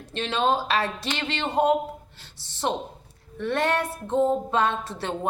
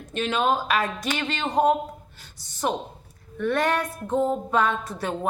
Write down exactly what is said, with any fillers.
you know, I give you hope. So let's go back to the word.